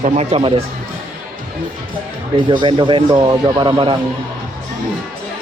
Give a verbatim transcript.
macam ada. Bejo vendo-vendo jual barang-barang.